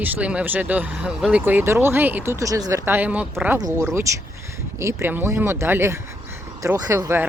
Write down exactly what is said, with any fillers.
Пішли ми вже до великої дороги і тут вже звертаємо праворуч і прямуємо далі трохи вверх.